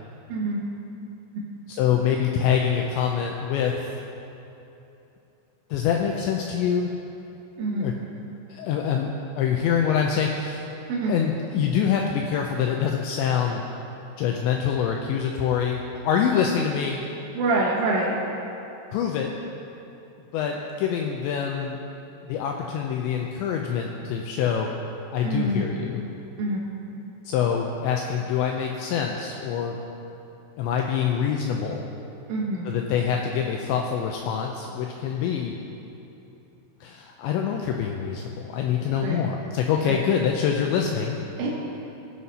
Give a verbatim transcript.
So maybe tagging a comment with does that make sense to you? Or, uh, um, are you hearing what I'm saying? Mhm. And you do have to be careful that it doesn't sound judgmental or accusatory. "Are you listening to me? Prove it." But giving them the opportunity, the encouragement to show, "I do hear you." So asking, "Do I make sense?" or "Am I being reasonable?" So that they have to give a thoughtful response, which can be, "I don't know if you're being reasonable. I need to know Right. more." It's like, "Okay, good. That shows you're listening."